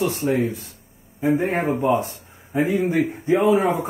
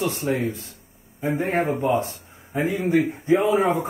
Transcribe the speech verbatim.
slaves, and they have a boss. And even the, the owner of a